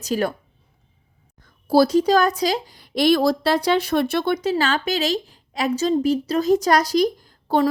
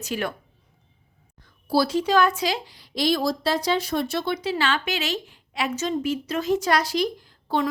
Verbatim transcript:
ছিল। কথিত আছে এই অত্যাচার সহ্য করতে না পেরেই একজন বিদ্রোহী চাষি কোনো